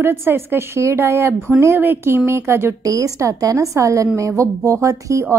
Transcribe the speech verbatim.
खूबसूरत सा इसका शेड आया है। भुने हुए कीमे का जो टेस्ट आता है ना सालन में, वो बहुत ही